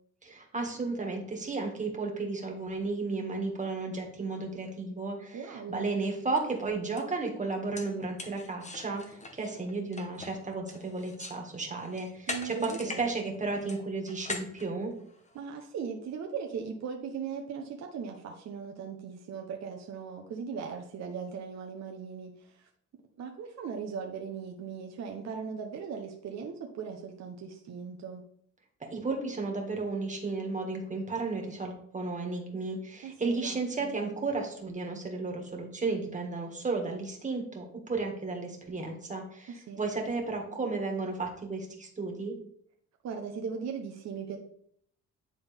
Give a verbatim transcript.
Assolutamente sì, anche i polpi risolvono enigmi e manipolano oggetti in modo creativo. Wow! Balene e foche poi giocano e collaborano durante la caccia, che è segno di una certa consapevolezza sociale. C'è qualche Mh-mh. specie che però ti incuriosisce di più? Ma sì, ti devo dire che i polpi che mi hai appena citato mi affascinano tantissimo perché sono così diversi dagli altri animali marini. Ma come fanno a risolvere enigmi? Cioè, imparano davvero dall'esperienza oppure è soltanto istinto? Beh, i polpi sono davvero unici nel modo in cui imparano e risolvono enigmi Eh e sì, gli scienziati esatto. ancora studiano se le loro soluzioni dipendano solo dall'istinto oppure anche dall'esperienza. Eh sì. Vuoi sapere però come vengono fatti questi studi? Guarda, ti devo dire di sì, mi